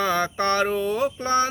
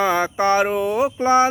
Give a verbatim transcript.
কারো ক্লান্তি